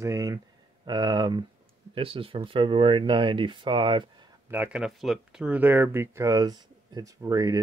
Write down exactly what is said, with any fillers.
Um, this is from February ninety-five. I'm not going to flip through there because it's rated.